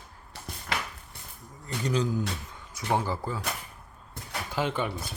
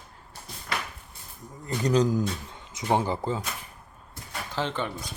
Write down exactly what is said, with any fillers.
여기는 주방 같고요. 타일 깔고 있어요.